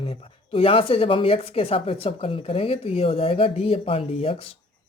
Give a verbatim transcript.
पर। तो यहाँ से जब हम x के सापेक्ष अवकलन करेंगे तो ये हो जाएगा डी अपान डी एक्स